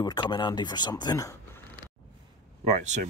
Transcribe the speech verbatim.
would come in handy for something. Right, so